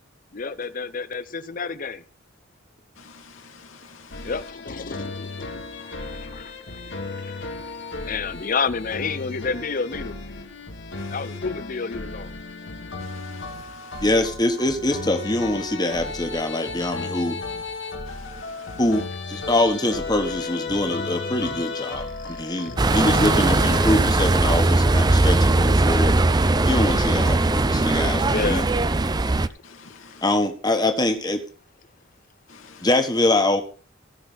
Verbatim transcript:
Yep, that that that, that Cincinnati game. Yep. And beyond me, man, he ain't gonna get that deal neither. That was a stupid deal he was on. Yes, yeah, it's, it's it's tough. You don't want to see that happen to a guy like Beyond me, who who, to all intents and purposes, was doing a, a pretty good job. I mean, he, he was looking to improve himself and all this kind of stretching forward. You don't want to see that happen to the guy. Yeah. I don't. I, I think it, Jacksonville. I